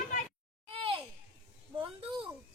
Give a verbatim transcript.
বন্ধু